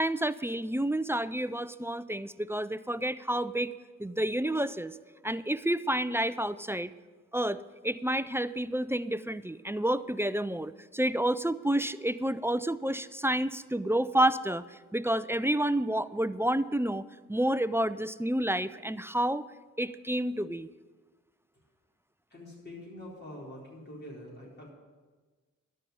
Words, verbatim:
Sometimes I feel humans argue about small things because they forget how big the universe is. And if we find life outside Earth, it might help people think differently and work together more. So it also push it would also push science to grow faster because everyone wa- would want to know more about this new life and how it came to be. And speaking of uh, working together, like I've